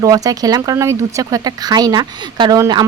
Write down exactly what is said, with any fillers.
র চা খেলাম, কারণ আমি দুধ চা খুব একটা খাই না, কারণ